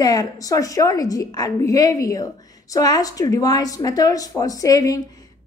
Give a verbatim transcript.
their sociology and behavior so as to devise methods for saving